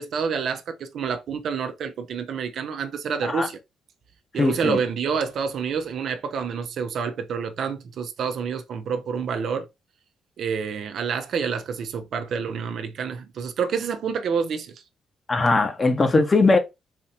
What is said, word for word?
estado de Alaska, que es como la punta norte del continente americano, antes era de Ajá. Rusia. Y sí, Rusia sí. lo vendió a Estados Unidos en una época donde no se usaba el petróleo tanto. Entonces Estados Unidos compró por un valor eh, Alaska y Alaska se hizo parte de la Unión Americana. Entonces creo que es esa punta que vos dices. Ajá, entonces sí me...